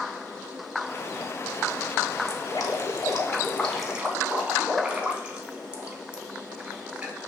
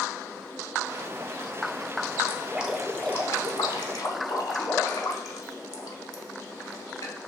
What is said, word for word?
(no speech)